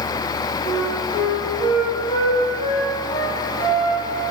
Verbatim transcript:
(no speech)